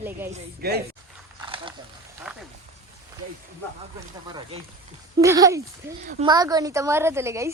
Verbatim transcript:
guys. Guys. Guys, mago ni tamara guys. Guys, mago ni tamara tole guys.